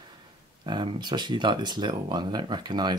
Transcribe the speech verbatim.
um, especially like this little one. I don't recognise